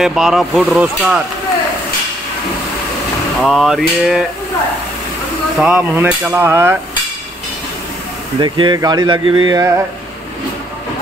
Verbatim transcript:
बारह foot roster और ये शाम होने चला है। देखिए गाड़ी लगी हुई है।